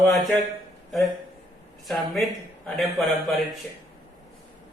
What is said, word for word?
વાચક, સામયિક અને પારંપરિક છે.